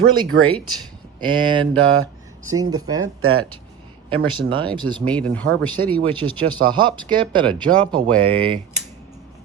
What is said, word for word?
really great. And uh, seeing the fact that Emerson Knives is made in Harbor City, which is just a hop, skip, and a jump away.